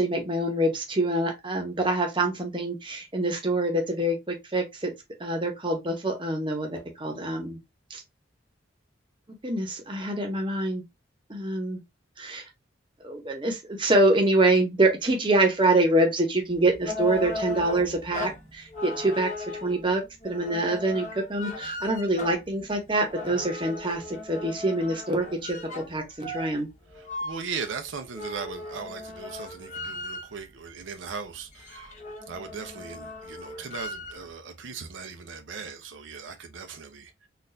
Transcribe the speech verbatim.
make my own ribs too, uh, um, but I have found something in the store that's a very quick fix. It's uh, they're called buffalo. Oh no, what are they called? Um, oh goodness, I had it in my mind. Um, oh goodness. So anyway, they're T G I Friday ribs that you can get in the store. They're ten dollars a pack. Get two packs for twenty bucks. Put them in the oven and cook them. I don't really like things like that, but those are fantastic. So if you see them in the store, get you a couple packs and try them. Well, yeah, that's something that I would I would like to do. Something you can do real quick or and in the house. I would definitely, you know, ten dollars a, a piece is not even that bad. So yeah, I could definitely